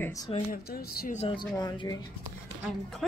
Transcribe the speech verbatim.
Okay, so I have those two loads of laundry. I'm quite